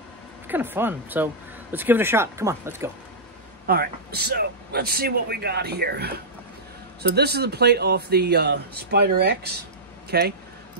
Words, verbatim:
It's kind of fun. So let's give it a shot. Come on, let's go. All right, so let's see what we got here. So this is the plate off the uh, Spider X, okay?